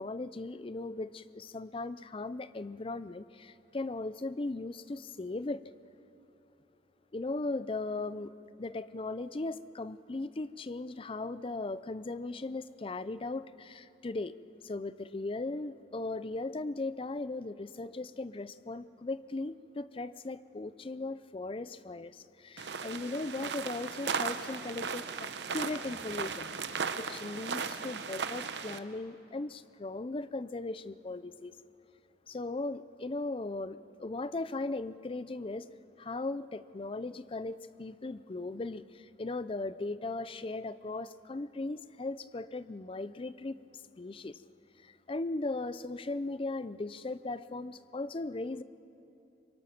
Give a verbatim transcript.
technology, you know, which sometimes harm the environment, can also be used to save it. You know, the the technology has completely changed how the conservation is carried out today. So with real uh, real time data, you know, the researchers can respond quickly to threats like poaching or forest fires. And you know what, it also helps in collecting accurate information, which leads to better planning and stronger conservation policies. So, you know, what I find encouraging is how technology connects people globally. You know, the data shared across countries helps protect migratory species. And the social media and digital platforms also raise